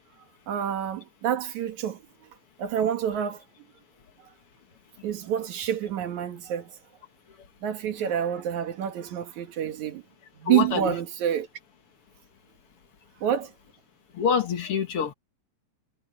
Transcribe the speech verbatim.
Um, that future that I want to have is what is shaping my mindset. That future that I want to have is not a small future; it's a What big are the one. fu- So, what? what's the future?